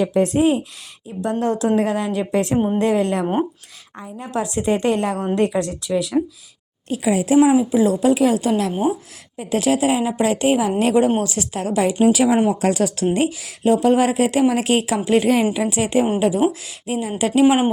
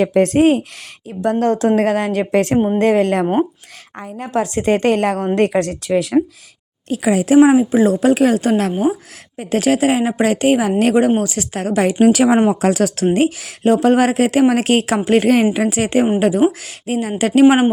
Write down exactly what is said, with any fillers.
చెప్పేసి ఇబ్బంది అవుతుంది కదా అని చెప్పేసి ముందే వెళ్ళాము. అయినా పరిస్థితి అయితే ఇలాగ ఉంది ఇక్కడ సిచ్యువేషన్. ఇక్కడైతే మనం ఇప్పుడు లోపలికి వెళ్తున్నాము. పెద్ద జాతర అయినప్పుడైతే ఇవన్నీ కూడా మూసిస్తారు, బయట నుంచే మనం మొక్కాల్సి వస్తుంది. లోపల వరకు అయితే మనకి కంప్లీట్గా ఎంట్రన్స్ అయితే ఉండదు. దీని అంతటిని మనం